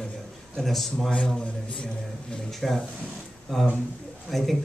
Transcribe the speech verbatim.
and a smile and a, and a, and a chat. Um, I think